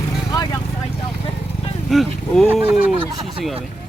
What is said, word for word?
아 양파 있다. 오 싱싱하네.